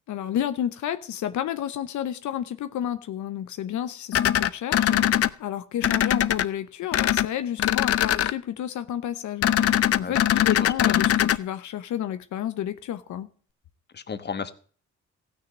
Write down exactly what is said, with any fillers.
Alors, lire d'une traite, ça permet de ressentir l'histoire un petit peu comme un tout, hein, donc c'est bien si c'est ce que tu recherches. Alors qu'échanger en cours de lecture, bah, ça aide justement à clarifier plutôt certains passages. En Ouais, fait, tout je dépend vois. euh, de ce que tu vas rechercher dans l'expérience de lecture, quoi. Je comprends, merci.